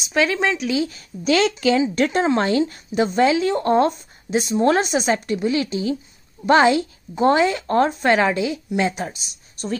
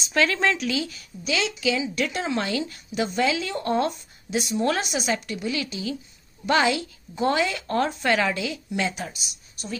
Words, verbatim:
experimentally they can determine the value of this molar susceptibility by Gauss or Faraday methods. So we